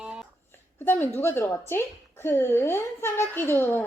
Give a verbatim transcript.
그 다음에 누가 들어갔지? 큰 삼각기둥.